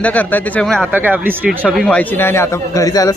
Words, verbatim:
करताय त्याच्यामुळे आता काय आपली स्ट्रीट शॉपिंग व्हायची नाही आणि आता घरी जायला